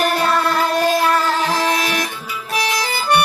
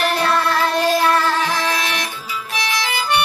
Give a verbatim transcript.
(no speech)